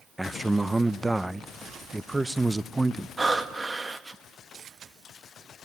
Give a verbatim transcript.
After Muhammad died, a person was appointed